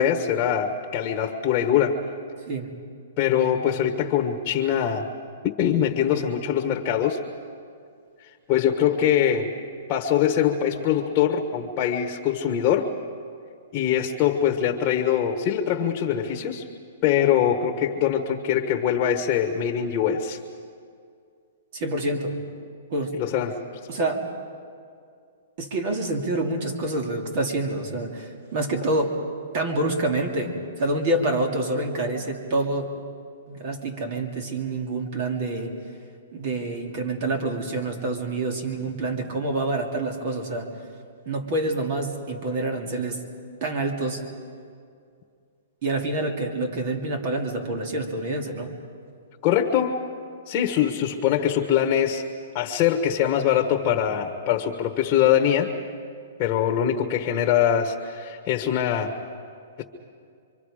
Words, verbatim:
era calidad pura y dura. Sí. Pero pues ahorita con China metiéndose mucho en los mercados, pues yo creo que pasó de ser un país productor a un país consumidor, y esto pues le ha traído, sí le trajo muchos beneficios, pero creo que Donald Trump quiere que vuelva a ese Made in U S. cien por ciento. Pues, Los aranceles. O sea, es que no hace sentido muchas cosas lo que está haciendo, o sea, más que todo tan bruscamente, o sea, de un día para otro solo encarece todo drásticamente, sin ningún plan de, de incrementar la producción en los Estados Unidos, sin ningún plan de cómo va a abaratar las cosas. O sea, no puedes nomás imponer aranceles tan altos y al final lo que, lo que termina pagando es la población estadounidense, ¿no? Correcto. Sí, su, se supone que su plan es hacer que sea más barato para, para su propia ciudadanía, pero lo único que generas es una